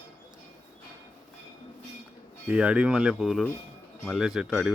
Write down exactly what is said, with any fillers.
ఈ అడవి మల్లె పూలు మల్లె చెట్టు అడవి